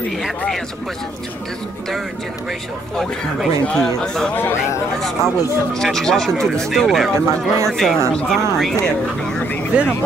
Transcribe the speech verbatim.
You have to answer questions to this third generation of my grandkids. I was walking to the store and my grandson, Vaughn, said, Venom